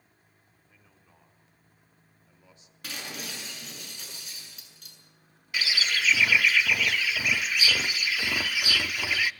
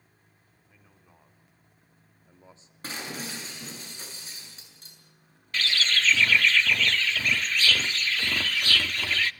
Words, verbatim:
I know not. Unless...